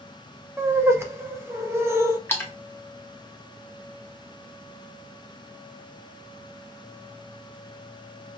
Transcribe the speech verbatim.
(no speech)